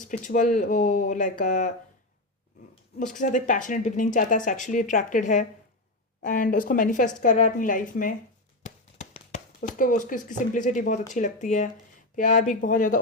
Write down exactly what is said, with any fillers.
Spiritual वो like उसके साथ एक पैशनेट बिगनिंग चाहता है, सेक्सुअली अट्रैक्टेड है एंड उसको मैनिफेस्ट कर रहा है अपनी लाइफ में। उसको वो उसकी उसकी सिंप्लिसिटी बहुत अच्छी लगती है, प्यार भी बहुत ज़्यादा